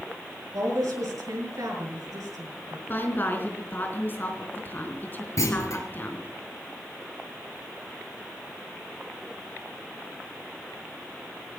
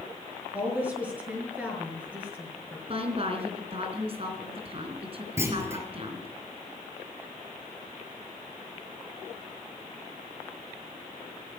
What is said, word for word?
All this was ten fathoms distant. By and by he bethought himself of the tongue, and took the path up down.